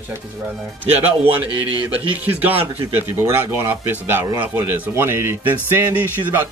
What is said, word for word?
Check is around there. Yeah, about one eighty, but he, he's gone for two fifty, but we're not going off based of that. We're going off what it is, so one eighty. Then Sandy, she's about